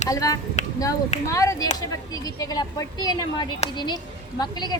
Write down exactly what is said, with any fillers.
ಅಲ್ವಾ. ನಾವು ಸುಮಾರು ದೇಶಭಕ್ತಿ ಗೀತೆಗಳ ಪಟ್ಟಿಯನ್ನು ಮಾಡಿಟ್ಟಿದ್ದೀನಿ. ಮಕ್ಕಳಿಗೆ